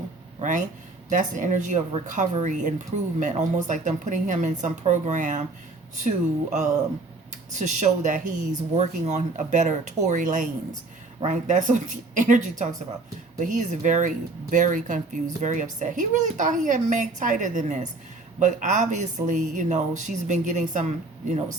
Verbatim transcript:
right? That's the energy of recovery, improvement, almost like them putting him in some program to um, to show that he's working on a better Tory Lanez, right? That's what the energy talks about. But he is very, very confused, very upset. He really thought he had Meg tighter than this. But obviously, you know, she's been getting some, you know,